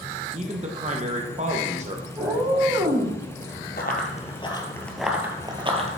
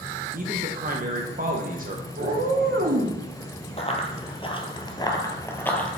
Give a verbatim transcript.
Even the primary qualities are plural.